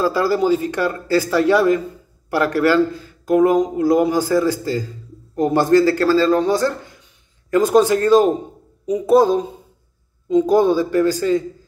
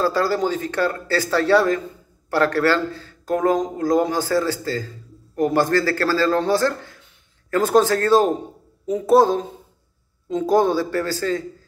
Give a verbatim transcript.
tratar de modificar esta llave para que vean cómo lo, lo vamos a hacer, este, o más bien de qué manera lo vamos a hacer. Hemos conseguido un codo, un codo de P V C